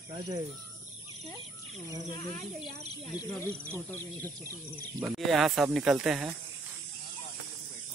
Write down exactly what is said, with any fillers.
ये यहाँ सब निकलते हैं।